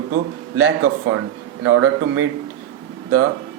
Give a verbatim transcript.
to lack of fund in order to meet the